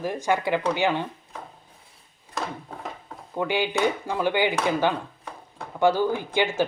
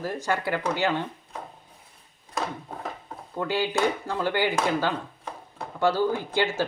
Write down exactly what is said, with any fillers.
ഇത് ശർക്കരപ്പൊടിയാണ്, പൊടിയായിട്ട് നമ്മൾ മേടിക്കേണ്ടതാണ്. അപ്പോൾ അത് ഉരുക്കിയെടുത്തിട്ട്